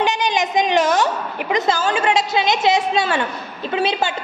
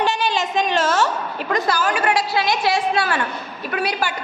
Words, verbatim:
అనే లెసన్లో ఇప్పుడు సౌండ్ ప్రొడక్షన్ చేస్తున్నాం మనం. ఇప్పుడు మీరు పట్టు